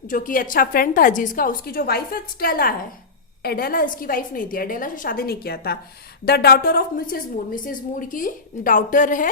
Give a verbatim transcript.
जो कि अच्छा फ्रेंड था अजीज का, उसकी जो वाइफ है स्टेला है, एडेला इसकी वाइफ नहीं थी, एडेला से शादी नहीं किया था। The daughter of Mrs Moore, Mrs मूर की डॉटर है